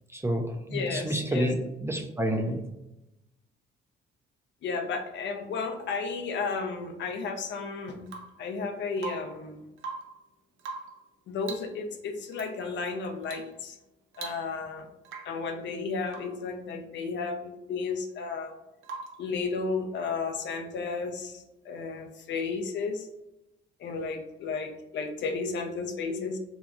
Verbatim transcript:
So it's Yes, yes. basically just blindly. Yeah, but uh, well, I um I have some I have a um those it's it's like a line of lights, uh and what they have it's like like they have these uh little uh Santa's uh faces, and like like like Teddy Santa's faces,